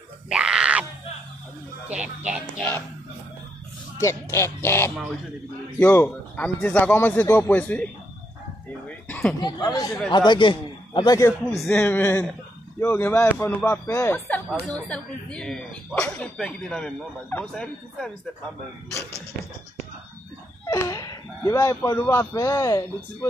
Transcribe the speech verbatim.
Yo, amitiza comment c'est toi pour suivre? Attaquez, attaquez cousin man. Yo, il va faut nous pas faire. Seul cousin, seul cousine. Je peux quitter la même non, bon service, service cette maman. Il va faut nous pas faire.